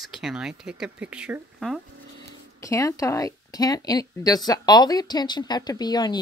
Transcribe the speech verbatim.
Can I take a picture? Huh? Can't I? Can't any, does all the attention have to be on you?